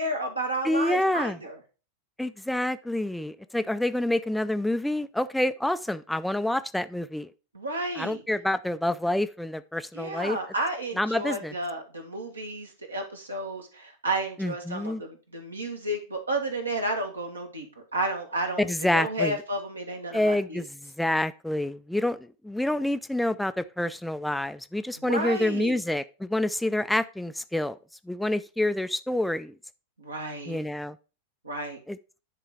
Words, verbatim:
care about our lives Yeah. either. Exactly. It's like, "Are they gonna make another movie? Okay, awesome. I wanna watch that movie. I don't Right. care about their love life and their personal life. Yeah, It's I not my enjoyed business." the the movies, the episodes. I enjoy some of Mhm. the the music, but other than that, I don't go no deeper. I don't I don't no half Exactly. of them. It ain't none of my business. Exactly. You don't we don't need to know about their personal lives. We just wanna hear their Right. music. We wanna see their acting skills. We wanna hear their stories, you Right. know? Right. It's